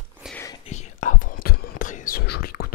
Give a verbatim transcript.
Et avant de te montrer ce joli couteau,